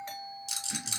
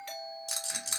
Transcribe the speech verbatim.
(no speech)